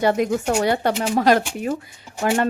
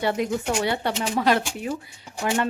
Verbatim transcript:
ज़्यादा गुस्सा हो जाए तब मैं मारती हूँ, वरना